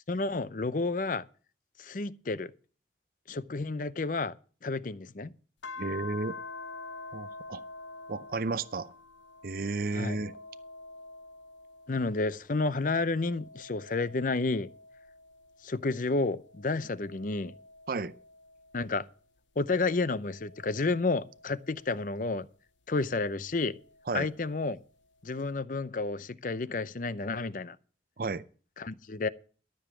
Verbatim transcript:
そのロゴがついてる食品だけは食べていいんですね。ええあ、わかりました。えはい。えなので、そのハラール認証されてない食事を出したときに、はい。なんか、お互い嫌な思いするっていうか、自分も買ってきたものを拒否されるし、相はい。手も自分の文化をしっかり理解してないんだな、みたいなはい。感じで